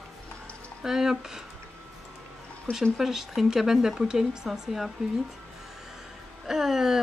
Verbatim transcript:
Allez hop. Prochaine fois j'achèterai une cabane d'apocalypse, hein, ça ira plus vite. Euh...